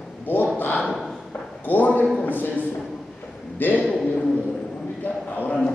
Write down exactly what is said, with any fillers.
votados con el consenso del gobierno de la República, ahora no